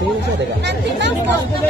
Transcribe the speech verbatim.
Nanti bangkok.